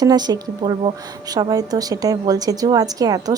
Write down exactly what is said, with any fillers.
না, সে কি বলবো, সবাই তো সেটাই বলছে যে ও আজকে এত